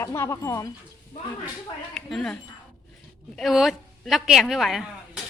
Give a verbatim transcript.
มือผักหอมนั่นเหรอเออแล้วแกงไม่ไหวอ่ะ